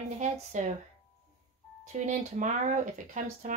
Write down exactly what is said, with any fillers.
ahead, so tune in tomorrow if it comes tomorrow.